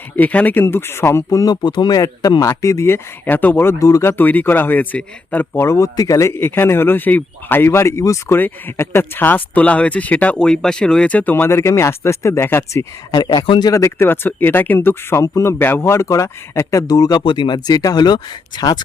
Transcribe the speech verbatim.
এখানে কিন্তু সম্পূর্ণ প্রথমে একটা মাটি দিয়ে এত বড় দুর্গা তৈরি করা হয়েছে, তার পরবর্তীকালে এখানে হলো সেই ফাইবার ইউজ করে একটা ছাঁচ তোলা হয়েছে, সেটা ওই পাশে রয়েছে, তোমাদেরকে আমি আস্তে আস্তে দেখাচ্ছি। আর এখন যেটা দেখতে পাচ্ছ এটা কিন্তু সম্পূর্ণ ব্যবহার করা একটা দুর্গা প্রতিমা, যেটা হলো ছাঁচ